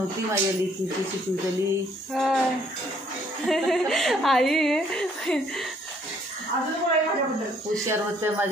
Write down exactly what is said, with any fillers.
होती माझ्या लिखीची तुझली आई हुशार होते माझ्या